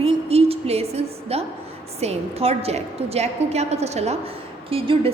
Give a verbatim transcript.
In each place is the same. Thought Jack, तो Jack को क्या पता चला कि जो